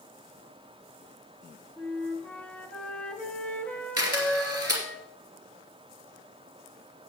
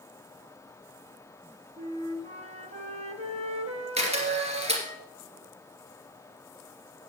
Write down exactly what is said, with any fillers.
(no speech)